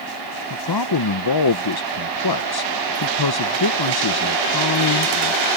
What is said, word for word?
The problem involved is complex because of differences in time and